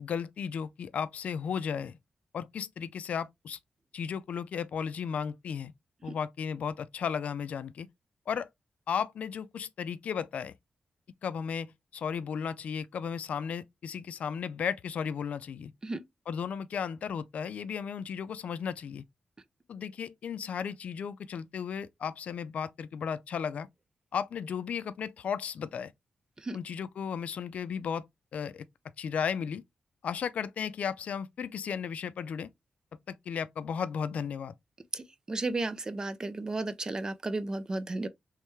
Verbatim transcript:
गलती जो कि आपसे हो जाए और किस तरीके से आप उस चीज़ों को लेके अपॉलजी माँगती हैं, वो वाक़ई में बहुत अच्छा लगा हमें जान के। और आपने जो कुछ तरीके बताए कि कब हमें सॉरी बोलना चाहिए, कब हमें सामने किसी के सामने बैठ के सॉरी बोलना चाहिए और दोनों में क्या अंतर होता है, ये भी हमें उन चीज़ों को समझना चाहिए। तो देखिए, इन सारी चीज़ों के चलते हुए आपसे हमें बात करके बड़ा अच्छा लगा। आपने जो भी एक अपने थॉट्स बताए, उन चीज़ों को हमें सुन के भी बहुत अ, एक अच्छी राय मिली। आशा करते हैं कि आपसे हम फिर किसी अन्य विषय पर जुड़ें। तब तक के लिए आपका बहुत-बहुत धन्यवाद। जी, मुझे भी आपसे बात करके बहुत अच्छा लगा। आपका भी बहुत-बहुत धन्य